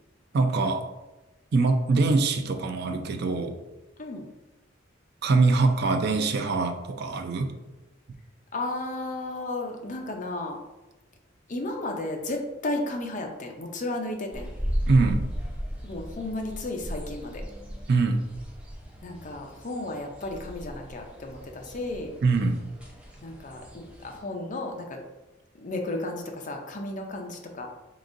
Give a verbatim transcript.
なんか、今、電子とかもあるけど、うん。紙派か電子派とかある？あー、なんかな、今まで絶対紙派やってん。もう貫いてて。うん、もうほんまについ最近まで。うん、なんか本はやっぱり紙じゃなきゃって思ってたし、うん、なんか本のなんかめくる感じとかさ、紙の感じとか